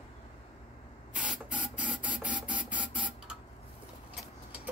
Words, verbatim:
(no speech)